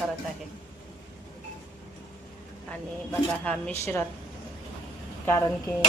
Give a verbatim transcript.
करत आहे. आणि बघा हा मिश्रण, कारण की